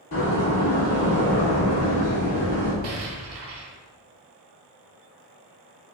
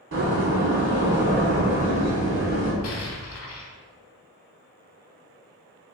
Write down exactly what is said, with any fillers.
(no speech)